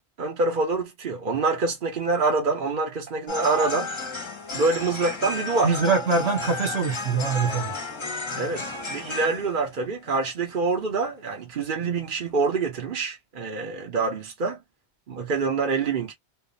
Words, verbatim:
Ön tarafa doğru tutuyor. Onun arkasındakiler aradan, onun arkasındakiler aradan. Böyle mızraktan bir duvar. Mızraklardan kafes oluşturuyor adeta. Evet. Ve ilerliyorlar tabii. Karşıdaki ordu da yani iki yüz elli bin kişilik ordu getirmiş ee, Darius'ta. Makedonlar elli bin